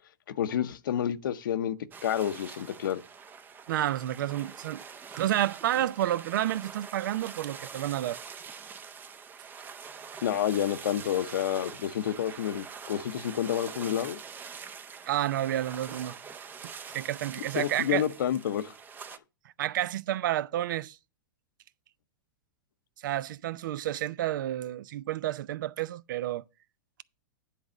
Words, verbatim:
Que por cierto están malditamente caros los Santa Clara. Nah, los Santa Clara son, son... O sea, pagas por lo que realmente estás pagando por lo que te van a dar. No, ya no tanto, o sea, doscientos cincuenta baros por un helado. Ah, no, había los otros no. Acá están, o sea, acá, acá, ya no tanto, bro. Acá sí están baratones. O sea, sí están sus sesenta, cincuenta, setenta pesos, pero